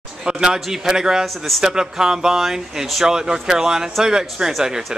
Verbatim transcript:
With Najee Pendergrass at the Step It Up Combine in Charlotte, North Carolina. Tell me about your experience out here today.